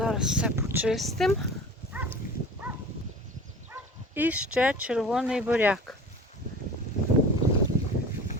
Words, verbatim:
Зараз все почистимо. І ще червоний буряк.